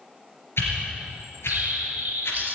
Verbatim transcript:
(no speech)